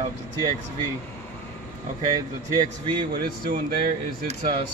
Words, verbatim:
of the T X V. Okay, the T X V, what it's doing there is it's uh,